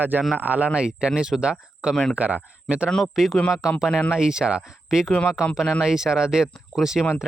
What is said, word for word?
ज्यांना आला नाही त्यांनी सुद्धा कमेंट करा. मित्रांनो, पीक विमा कंपन्यांना इशारा. पीक विमा कंपन्यांना इशारा देत कृषी मंत्री